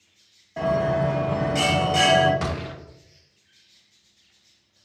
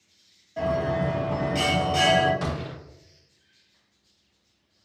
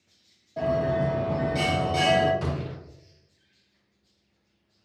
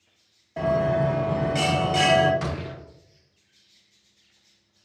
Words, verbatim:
(no speech)